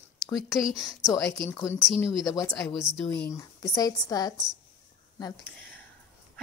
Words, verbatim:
quickly so I can continue with what I was doing. Besides that, nothing.